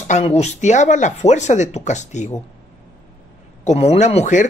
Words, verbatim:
angustiaba la fuerza de tu castigo. Como una mujer